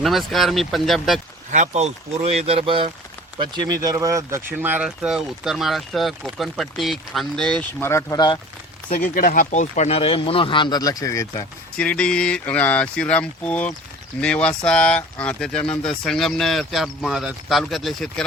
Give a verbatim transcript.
नमस्कार, मी पंजाब डक. हा पाऊस पूर्व विदर्भ, पश्चिम विदर्भ, दक्षिण महाराष्ट्र, उत्तर महाराष्ट्र, कोकणपट्टी, खानदेश, मराठवाडा सगळीकडे हा पाऊस पडणार आहे, म्हणून हा अंदाज लक्षात घ्यायचा. शिर्डी, श्रीरामपूर, नेवासा, त्याच्यानंतर संगमनेर त्या तालुक्यातल्या शेतकऱ्या